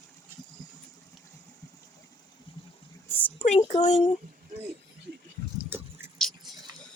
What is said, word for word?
Sprinkling.